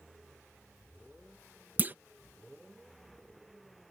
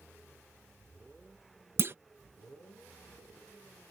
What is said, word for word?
(no speech)